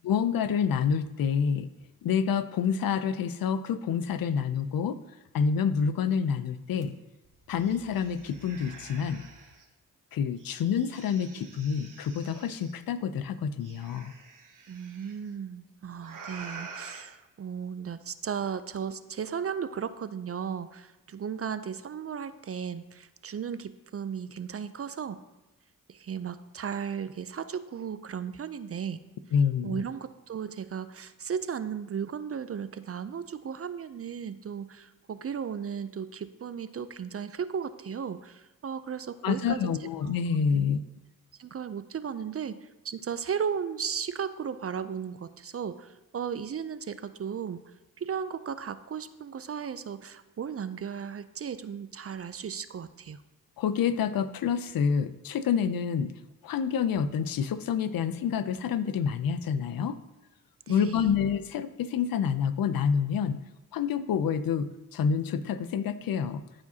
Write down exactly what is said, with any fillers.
무언가를 나눌 때 내가 봉사를 해서 그 봉사를 나누고 아니면 물건을 나눌 때 받는 사람의 기쁨도 있지만 그 주는 사람의 기쁨이 그보다 훨씬 크다고들 하거든요. 음. 아 네. 어 나 진짜 저 제 성향도 그렇거든요. 누군가한테 선물할 때 주는 기쁨이 굉장히 커서 이게 막 잘 이렇게 사 주고 그런 편인데 어 네. 이런 것도 제가 쓰지 않는 물건들도 이렇게 나눠 주고 하면은 또 거기로 오는 또 기쁨이 또 굉장히 클 것 같아요. 어 그래서 거기까지 맞아요. 제가 네. 생각을 못 해 봤는데 진짜 새로운 시각으로 바라보는 것 같아서 어 이제는 제가 좀 필요한 것과 갖고 싶은 것 사이에서 뭘 남겨야 할지 좀 잘 알 수 있을 것 같아요. 거기에다가 플러스 최근에는 환경의 어떤 지속성에 대한 생각을 사람들이 많이 하잖아요. 네. 물건을 새롭게 생산 안 하고 나누면 환경 보호에도 저는 좋다고 생각해요.